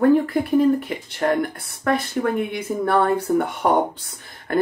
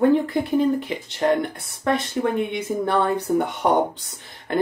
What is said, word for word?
When you're cooking in the kitchen, especially when you're using knives and the hobs, and